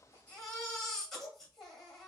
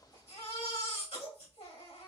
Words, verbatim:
(no speech)